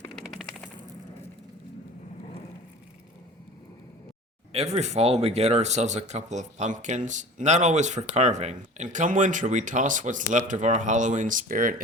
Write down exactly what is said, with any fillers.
Every fall we get ourselves a couple of pumpkins, not always for carving, and come winter we toss what's left of our Halloween spirit